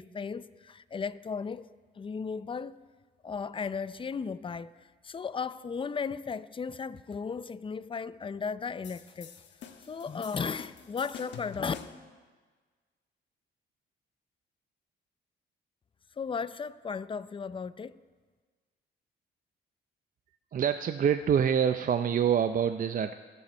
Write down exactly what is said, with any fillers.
defense, electronics, renewable uh, energy, and mobile. So, uh, phone manufacturers have grown significant under the inactive. So, uh, what's your point? So, what's your point of view about it? That's great to hear from you about this art.